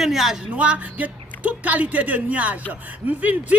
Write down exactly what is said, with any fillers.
nuage noir, toute qualité de nuage.